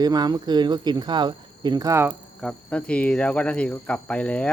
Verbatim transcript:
ซื้อมาเมื่อคืนก็กินข้าวกินข้าวกับนาทีแล้วก็นาทีก็กลับไปแล้ว